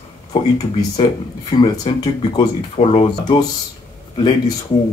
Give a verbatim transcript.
for it to be female-centric, because it follows those ladies who